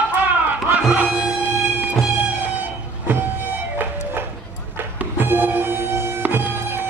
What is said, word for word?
(no speech)